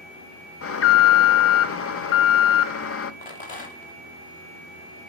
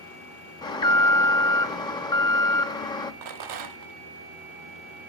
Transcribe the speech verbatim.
(no speech)